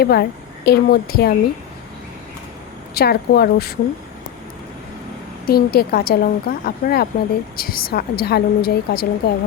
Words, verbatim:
এবার এর মধ্যে আমি চার কোয়া রসুন, তিনটে কাঁচা লঙ্কা, আপনারা আপনাদের ঝাল অনুযায়ী কাঁচা লঙ্কা ব্যবহার